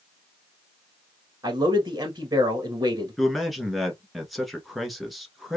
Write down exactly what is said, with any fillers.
I loaded the empty barrel and waited. To imagine that, at such a crisis,